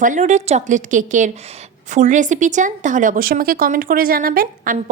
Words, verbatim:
Overloaded chocolate কেকের ফুল recipe চান তাহলে অবশ্যই আমাকে কমেন্ট করে জানাবেন। আমি